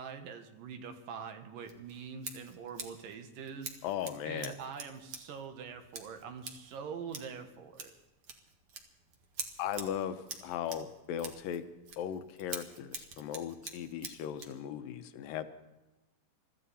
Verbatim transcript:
has redefined what memes and horrible taste is. Oh man. And I am so there for it. I'm so there for it. I love how they'll take old characters from old T V shows or movies and have